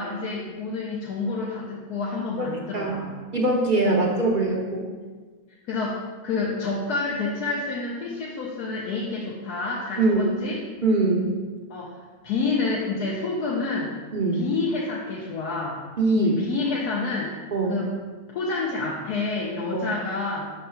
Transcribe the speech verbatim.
이제 오늘 이 정보를 다 듣고 한번 그러니까 만들어봐. 이번 기회에 나 만들어 보려고. 그래서 그 젓갈을 대체할 수 있는 피쉬 소스는 A께 좋다. 잘 음, 적었지? 음, 어, B는 이제 소금은 음, B 회사께 좋아. 이 B, B 회사는 그 어, 포장지 앞에 어. 여자가